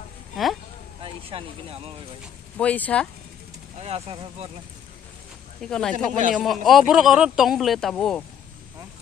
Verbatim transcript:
Hah? Isa ni bini ama boy. Boy isa? Ay asa report na. Ikaw na itok man mo. Oh buruk orot tong ble tabo.